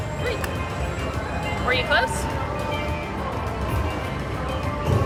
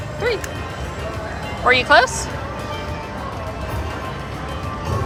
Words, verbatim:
Three. Were you close?